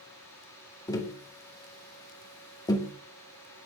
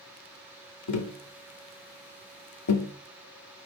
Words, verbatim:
(no speech)